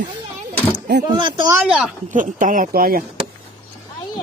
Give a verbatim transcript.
Con la toalla. Está la toalla.